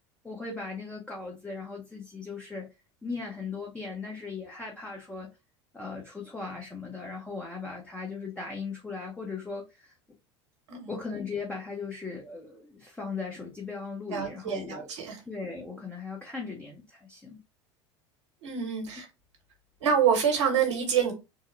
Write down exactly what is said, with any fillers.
我会把那个稿子，然后自己就是念很多遍，但是也害怕说，呃，出错啊什么的，然后我还把它就是打印出来，或者说，我可能直接把它就是呃放在手机备忘录里，了然后我解了解。对我可能还要看着点才行。嗯嗯，那我非常能理解你